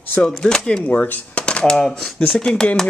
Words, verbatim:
So this game works. Uh, the second game here